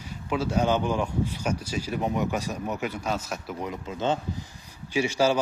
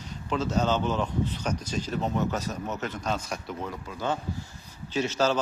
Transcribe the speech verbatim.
Burada da əlavə olaraq su xətti çəkilib, moyka üçün kanal xətti qoyulub burada. Girişləri var.